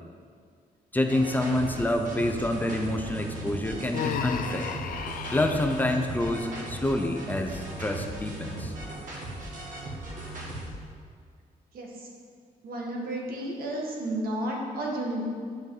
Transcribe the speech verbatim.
Judging someone's love based on their emotional exposure can be unfair. Love sometimes grows slowly as trust deepens. Yes, vulnerability is not a universal.